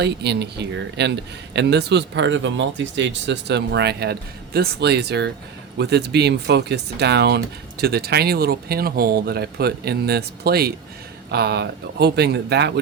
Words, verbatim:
in here, and and this was part of a multi-stage system where I had this laser with its beam focused down to the tiny little pinhole that I put in this plate, uh, hoping that that would